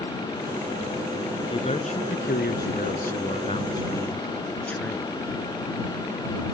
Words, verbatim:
The ocean peculiar to this are about to be "shrimp".